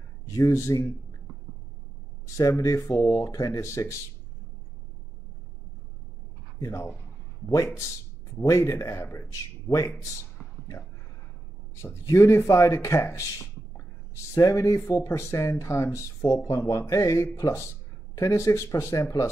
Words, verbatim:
using seventy-four twenty-six, you know, weights, weighted average, weights. Yeah. So the unified cash, seventy-four percent times four point one eight plus twenty-six percent plus